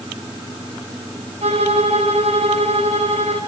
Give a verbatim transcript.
(no speech)